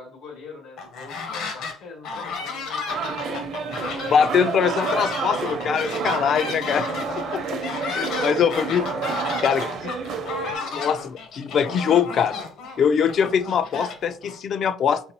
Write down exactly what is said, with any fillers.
do goleiro, né? Batendo, travessando pelas costas do cara, sacanagem, né, cara? Mas eu fui. Cara, nossa, que, que jogo, cara. Eu, eu tinha feito uma aposta, até esqueci da minha aposta.